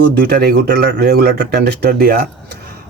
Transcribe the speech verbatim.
দুইটা regulator regulator transistor দিয়া